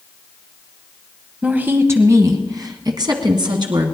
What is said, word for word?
nor he to me, except in such work